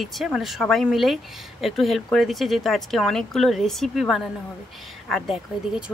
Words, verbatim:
দিচ্ছে, মানে সবাই মিলেই একটু হেল্প করে দিচ্ছে, যেহেতু আজকে অনেকগুলো রেসিপি বানানো হবে। আর দেখো এদিকে